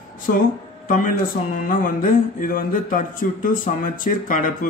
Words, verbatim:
so தமிழில் சொன்னோம்னா வந்து இது வந்து தற்சூட்டு சமச்சீர் கடப்பு